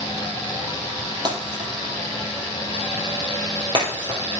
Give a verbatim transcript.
(no speech)